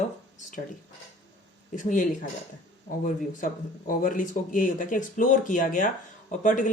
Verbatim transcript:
Of study, इसमें ये लिखा जाता है ओवरव्यू। सब ओवरली इसको यही होता है कि एक्सप्लोर किया गया और पर्टिकुलर